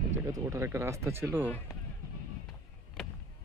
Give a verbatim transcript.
জায়গাতে ওঠার একটা রাস্তা ছিল।